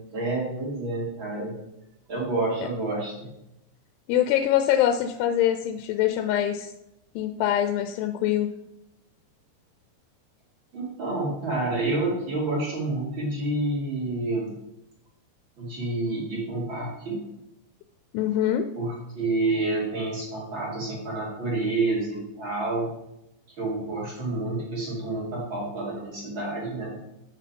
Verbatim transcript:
É, pois é, cara. Eu gosto, eu gosto. E o que que você gosta de fazer assim que te deixa mais em paz, mais tranquilo? Então, cara, eu aqui eu gosto muito de, de ir para um parque, Uhum. porque tem esse contato assim com a natureza e tal, que eu gosto muito, que eu sinto muita falta lá na minha cidade, né?